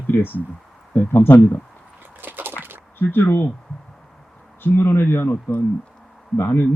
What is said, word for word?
드리겠습니다. 네, 감사합니다. 실제로 식물원에 대한 어떤 많은